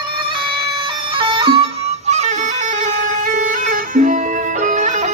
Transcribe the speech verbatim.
(no speech)